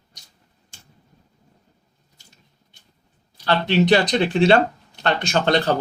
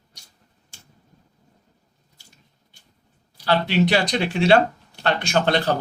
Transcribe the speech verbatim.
আর তিনটে আছে রেখে দিলাম, কালকে সকালে খাবো।